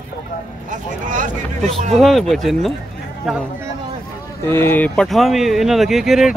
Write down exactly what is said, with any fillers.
तुस बता दे बचन ना। ते पट्ठा भी इन्हां दा केह् केह् रेट